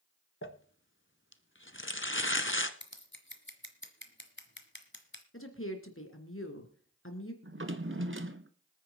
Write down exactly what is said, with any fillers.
It appeared to be a mule. A mule.